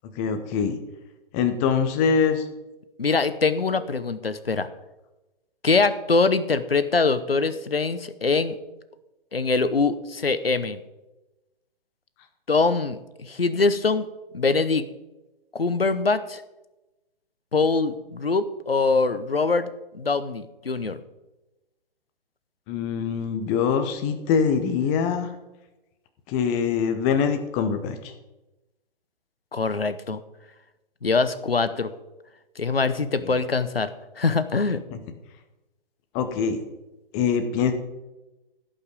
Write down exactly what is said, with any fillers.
Okey, okey. Entonces, Mira, y tengo una pregunta, espera. ¿Qué actor interpreta a Doctor Strange en, en el U C M? Tom Hiddleston, Benedict Cumberbatch, Paul Rudd o Robert Downey junior mm, yo sí te diría que Benedict Cumberbatch. Correcto. Llevas cuatro. Déjame ver si te puedo alcanzar. Ok. Eh,